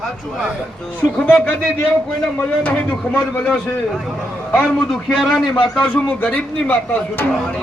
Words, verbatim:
સુખમાં કદી દેવ કોઈને મળ્યો નહીં, દુઃખમાં જ મળ્યો છે. અને હું દુખિયારાની માતા છું, હું ગરીબની માતા છું.